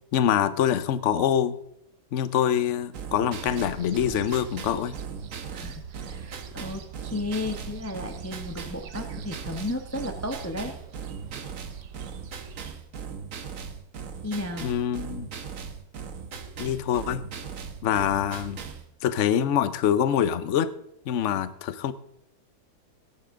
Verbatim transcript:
Nhưng mà tôi lại không có ô. Nhưng tôi có lòng can đảm để đi dưới mưa cùng cậu ấy. Ok, thế là lại thêm một bộ tóc có thể thấm nước rất là tốt rồi đấy. Đi nào. Ừ, đi thôi. Và tôi thấy mọi thứ có mùi ẩm ướt. Nhưng mà thật không